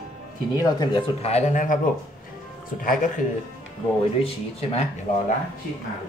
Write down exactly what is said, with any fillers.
ทีนี้เราจะเหลือสุดท้ายแล้วนะครับลูกสุดท้ายก็คือโรยด้วยชีสใช่ไหมเดี๋ยวรอละชีสมา